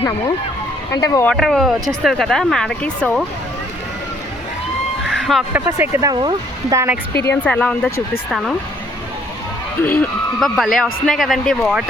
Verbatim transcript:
అంటే వాటర్ వచ్చేస్తుంది కదా మేడకి, సో ఆక్టోపస్ ఎక్కుదాము, దాని ఎక్స్పీరియన్స్ ఎలా ఉందో చూపిస్తాను. భలే వస్తున్నాయి కదండి వాటర్.